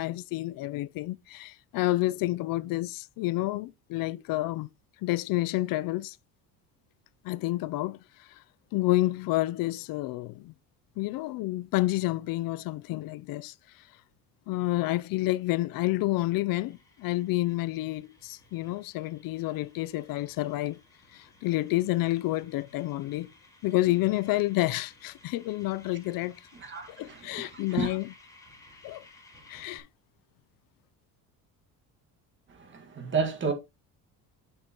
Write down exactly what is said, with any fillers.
I've seen everything. I always think about this, you know, like um, destination travels. I think about going for this, uh, you know, bungee jumping or something like this. Uh, I feel like when I'll do only when I'll be in my late, you know, seventies or eighties if I'll survive till eighties, then I'll go at that time only. Because even if I'll die, I will not regret dying. That's to-